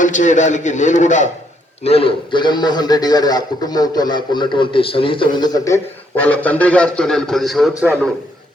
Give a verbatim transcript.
చేయడానికి నేను కూడా నేను జగన్మోహన్ రెడ్డి గారి ఆ కుటుంబంతో నాకు ఉన్నటువంటి సన్నిహితం, ఎందుకంటే వాళ్ళ తండ్రి గారితో నేను పది సంవత్సరాలు